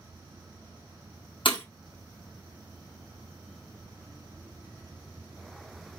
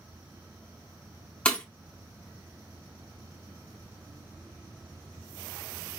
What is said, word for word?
(no speech)